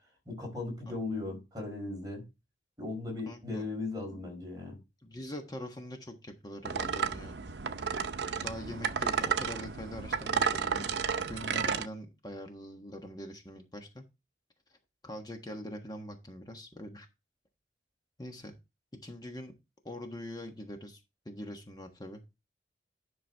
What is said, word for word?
Bir kapalı pide oluyor Karadeniz'de. Onu da bir Kanka denememiz lazım bence ya. Rize tarafında çok yapıyorlar herhalde onu ya. Daha yemekte o kadar detaylı araştırmalarım. Günlere falan ayarlarım diye düşündüm ilk başta. Kalacak yerlere falan baktım biraz. Öyle. Neyse. İkinci gün Ordu'ya gideriz. Bir de Giresun var tabii.